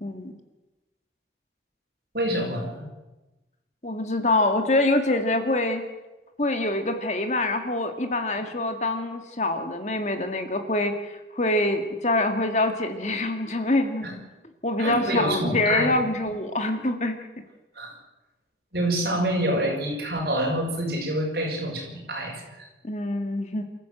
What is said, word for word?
嗯，为什么？我不知道，我觉得有姐姐会会有一个陪伴，然后一般来说，当小的妹妹的那个会会家人会叫姐姐让着妹妹，我比较没有想别人宠爱，让着我，对。就上面有人依靠，然后自己就会备受宠爱。嗯。